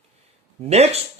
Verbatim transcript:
Next